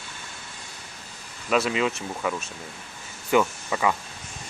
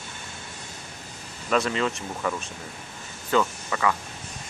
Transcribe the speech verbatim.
Даже не очень был хороший, наверное. Все, пока.